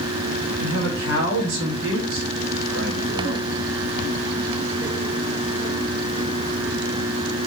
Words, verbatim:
You have a cow and some pigs? Right.